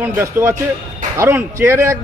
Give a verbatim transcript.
ব্যস্ত আছে কারণ চেয়ারে